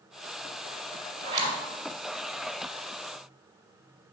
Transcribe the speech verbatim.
(no speech)